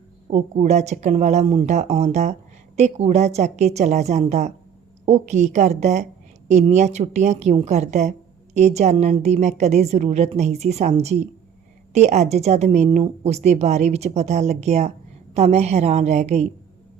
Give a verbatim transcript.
ਉਹ ਕੂੜਾ ਚੱਕਣ ਵਾਲਾ ਮੁੰਡਾ ਆਉਂਦਾ ਤੇ ਕੂੜਾ ਚੱਕ ਕੇ ਚਲਾ ਜਾਂਦਾ। ਉਹ ਕੀ ਕਰਦਾ, ਇੰਨੀਆਂ ਛੁੱਟੀਆਂ ਕਿਉਂ ਕਰਦਾ, ਇਹ ਜਾਣਨ ਦੀ ਮੈਂ ਕਦੇ ਜ਼ਰੂਰਤ ਨਹੀਂ ਸੀ ਸਮਝੀ। ਤੇ ਅੱਜ ਜਦ ਮੈਨੂੰ ਉਸ ਦੇ ਬਾਰੇ ਵਿੱਚ ਪਤਾ ਲੱਗਿਆ ਤਾਂ ਮੈਂ ਹੈਰਾਨ ਰਹਿ ਗਈ।